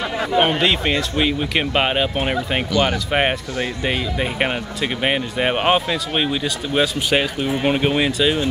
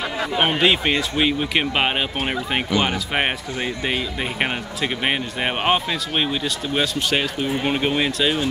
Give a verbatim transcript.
on defense, we, we couldn't bite up on everything quite mm-hmm. as fast because they, they, they kind of took advantage of that. But offensively, we just we had some sets we were going to go into. And